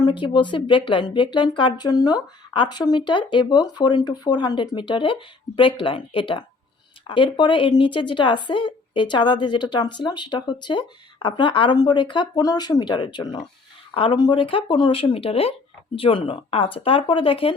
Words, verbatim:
আমরা কি বলছি ব্রেক লাইন ব্রেক লাইন কার জন্য আটশো মিটার এবং ফোর ইন্টু ফোর হান্ড্রেড মিটারের ব্রেক লাইন এটা। এরপরে এর নিচে যেটা আছে এই চাঁদা দিয়ে যেটা টানছিলাম সেটা হচ্ছে আপনার আরম্ভ রেখা পনেরোশো মিটারের জন্য আরম্ভ রেখা পনেরোশো মিটারের জন্য। আচ্ছা তারপরে দেখেন